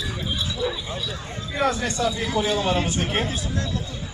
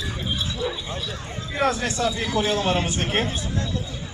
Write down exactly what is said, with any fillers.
Biraz mesafeyi koruyalım aramızdaki.